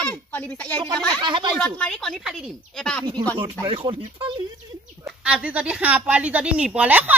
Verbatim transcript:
কণী বিচাৰি আহিবি নহয় মাৰি কণী ফালি দিম এবাৰ আহিবি কণী মাৰি কণী ফালি দিম আজি যদি হাঁহ পোৱালি যদি নিবলে